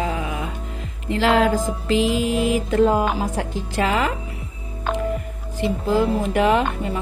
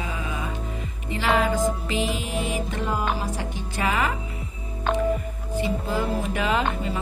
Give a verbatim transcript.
Inilah resepi telur masak kicap. Simple, mudah, memang